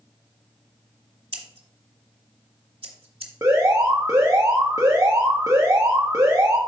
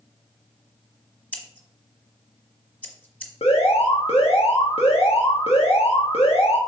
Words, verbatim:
(no speech)